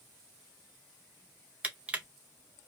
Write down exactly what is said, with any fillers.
(no speech)